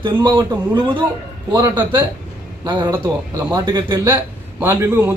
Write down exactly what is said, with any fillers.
தென் மாவட்டம் முழுவதும் போராட்டத்தை நாங்கள் நடத்துவோம். அதில் மாட்டுக்கட்டை இல்லை. மாண்புமிகு